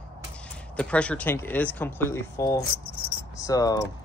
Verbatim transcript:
The pressure tank is completely full, so